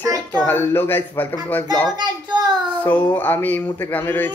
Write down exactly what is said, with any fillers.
তো hello guys, welcome to my blog. So আমি এই মুহূর্তে গ্রামে রয়েছি।